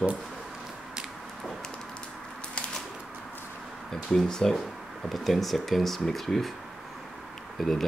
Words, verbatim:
top and put inside about ten seconds mixed with. At the